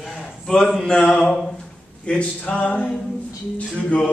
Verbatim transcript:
But now it's time to go.